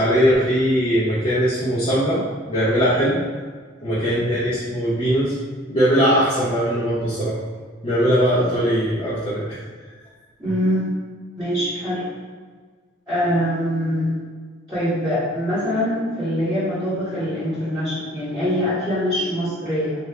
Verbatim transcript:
حاليا في مكان اسمه سامبا بيعملها حلو، ومكان تاني اسمه بينوس بيعملها أحسن بقى منه برضه الصراحة، بيعملها بقى إيطالي أكتر يعني. مم. ماشي حلو. أم... طيب مثلا في اللي هي المطابخ الانترناشونال، يعني أي أكلة مش مصرية